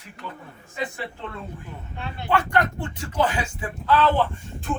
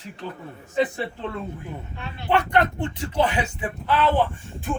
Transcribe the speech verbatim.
Thixo esetolongweni. Kwaqaqa uThixo has the power to